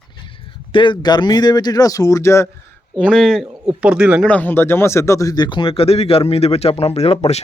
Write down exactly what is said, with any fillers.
ਤੇ ਗਰਮੀ ਦੇ ਵਿੱਚ ਜਿਹੜਾ ਸੂਰਜ ਹੈ ਉਹਨੇ ਉੱਪਰ ਦੀ ਲੰਘਣਾ ਹੁੰਦਾ ਜਮਾਂ ਸਿੱਧਾ। ਤੁਸੀਂ ਦੇਖੋਗੇ ਕਦੇ ਵੀ ਗਰਮੀ ਦੇ ਵਿੱਚ ਆਪਣਾ ਜਿਹੜਾ